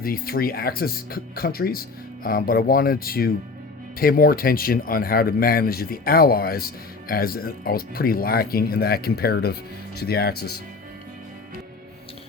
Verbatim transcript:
the three Axis c- countries, um, but I wanted to pay more attention on how to manage the Allies, as I was pretty lacking in that comparative to the Axis.